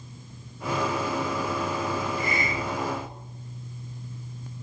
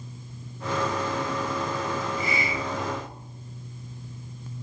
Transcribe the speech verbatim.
(no speech)